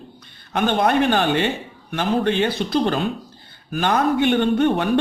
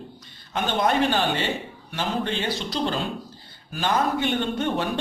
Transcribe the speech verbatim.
அந்த வாயுவினாலே நம்முடைய சுற்றுப்புறம் நான்கிலிருந்து ஒன்பது